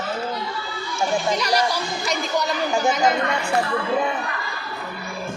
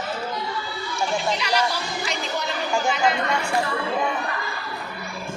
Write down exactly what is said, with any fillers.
Kilala ko, hindi ko alam yung pangalan. Taga-Tarlac sa Budra.